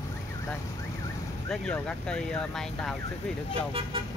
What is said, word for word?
Đây, rất nhiều các cây mai anh đào chuẩn bị được trồng.